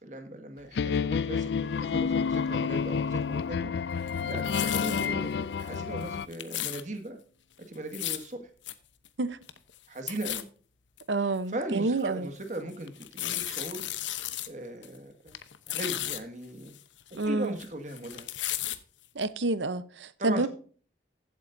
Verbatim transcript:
لما لما يحتاجوا لازم يوقفوا المذاكرة ويرجعوا يذاكروا تاني. لا دي حزينة والناس بمناديل بقى، هاتي مناديل من الصبح، حزينة قوي. اه جميل فالموسيقى قوي. الموسيقى ممكن تديك شعور آه، حلو يعني. كل بقى امم موسيقى ولها مودها اكيد اه طب طبعا.